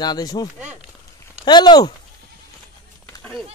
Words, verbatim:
जाँदैछौँ। हेलो